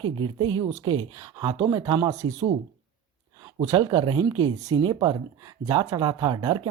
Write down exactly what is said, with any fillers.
कि गिरते ही उसके हाथों में थमा शिशु उछलकर रहीम के सीने पर जा चढ़ा था। डर के